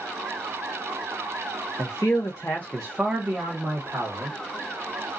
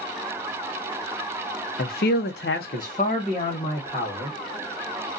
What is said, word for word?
I feel the task is far beyond my power.